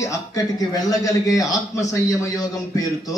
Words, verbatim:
అక్కడికి వెళ్ళగలిగే ఆత్మ సంయమ యోగం పేరుతో